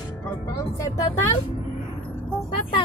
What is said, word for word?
Popo. Say Popo. Popo.